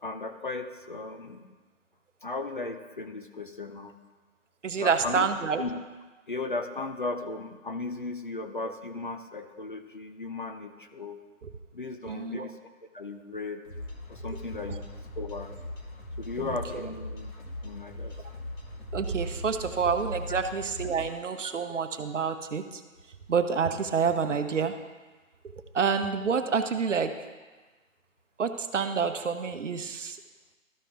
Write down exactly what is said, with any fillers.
and they're quite. Um, how will I frame this question now? Is it that That stands out? amazes you know, that stands out or amazes you about human psychology, human nature, based on maybe something that you've read or something that you've discovered. So, do you have Okay. anything like that? Okay, first of all, I wouldn't exactly say I know so much about it, but at least I have an idea. And what actually like what stand out for me is